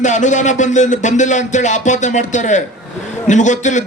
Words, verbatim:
ಅನುದಾನ ಬಂದ ಬಂದಿಲ್ಲ ಅಂತೇಳಿ ಆಪಾದನೆ ಮಾಡ್ತಾರೆ. ನಿಮ್ಗೆ ಗೊತ್ತಿಲ್ಲ,